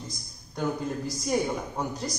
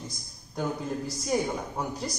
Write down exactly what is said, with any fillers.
तेणु पिले बीसीए गला उनतीस